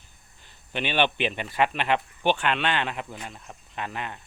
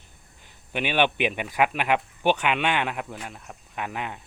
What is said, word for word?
ตัวนี้เราเปลี่ยนแผ่นคัดนะครับพวกคานหน้านะครับอยู่นั่นนะครับคานหน้า